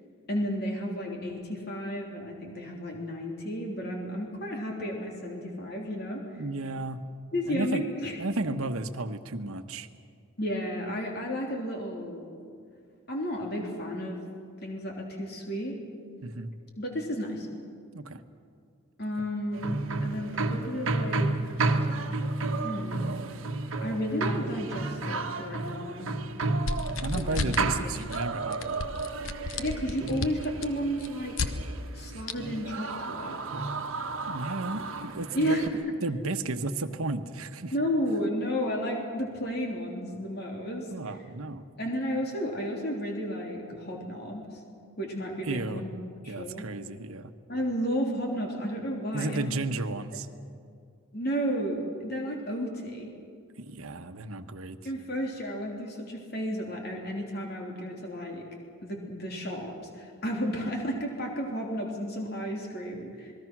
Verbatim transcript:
and then they have like eighty-five, and I think they have like ninety, but I'm I'm quite happy at my seventy-five, you know? Yeah. It's Anything yummy. anything above that is probably too much. Yeah, I, I like a little. I'm not a big fan of things that are too sweet, hmm but this is nice. Okay. Um, and then probably like, hmm, I really like digestive right now. I don't buy the justice you never like. Yeah, because you always get the ones like slathered in chocolate. Yeah. It's, Yeah. they're, they're biscuits, that's the point. No, no, I like the plain ones the most. Oh, no. And then I also, I also really like hobnobs, which might be a bit Ew. Yeah, that's controversial. crazy, yeah. I love hobnobs. I don't know why. Is it the ginger ones? No, they're like oaty. Yeah, they're not great. In first year, I went through such a phase of like any time I would go to like the the shops, I would buy like a pack of hobnobs and some ice cream,